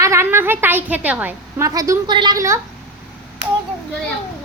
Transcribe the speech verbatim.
আর রান্না হয় তাই খেতে হয়। মাথায় দুম করে লাগলো।